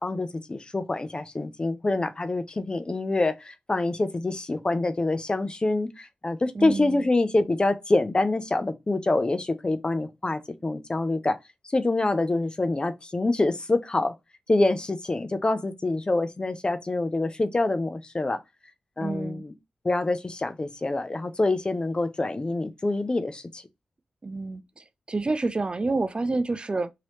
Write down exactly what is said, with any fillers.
帮助自己舒缓一下神经，或者哪怕就是听听音乐，放一些自己喜欢的这个香薰，呃，都是这些就嗯。是一些比较简单的小的步骤，也许可以帮你化解这种焦虑感。最重要的就是说你要停止思考这件事情，就告诉自己说我现在是要进入这个睡觉的模式了，嗯。嗯，不要再去想这些了，然后做一些能够转移你注意力的事情。嗯，的确是这样。因为我发现就是